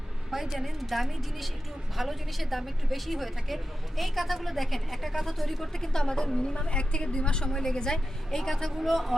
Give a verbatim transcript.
হয় জানেন, দামি জিনিস একটু ভালো জিনিসের দাম একটু বেশি হয়ে থাকে। এই কাঁথাগুলো দেখেন, একটা কাঁথা তৈরি করতে কিন্তু আমাদের মিনিমাম এক থেকে দুই মাস সময় লেগে যায়। এই কাঁথাগুলো